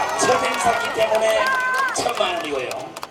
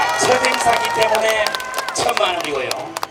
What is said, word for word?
첫행사기 때문에 천만 원이고요.